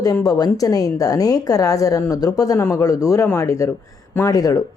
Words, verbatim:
ಎಂಬ ವಂಚನೆಯಿಂದ ಅನೇಕ ರಾಜರನ್ನು ದ್ರುಪದನ ಮಗಳು ದೂರ ಮಾಡಿದರು ಮಾಡಿದಳು.